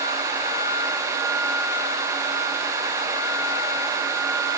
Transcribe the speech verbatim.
(no speech)